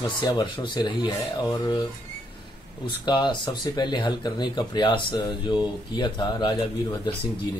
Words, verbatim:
समस्या वर्षों से रही है और उसका सबसे पहले हल करने का प्रयास जो किया था राजा वीरभद्र सिंह जी ने